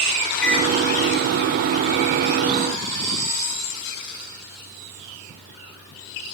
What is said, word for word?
(no speech)